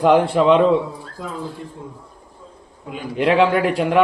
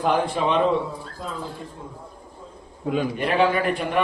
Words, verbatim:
సాధించిన వారు వీరకంరెడ్డి చంద్ర